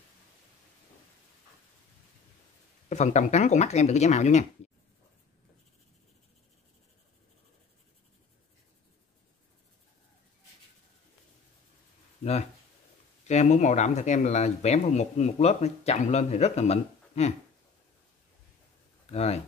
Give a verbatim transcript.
Cái phần trầm trắng con mắt các em đừng có vẽ màu vô nha. Rồi các em muốn màu đậm thì các em là vẽ một một lớp nó chồng lên thì rất là mịn ha. Rồi